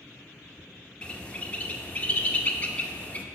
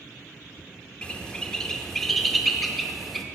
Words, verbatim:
(no speech)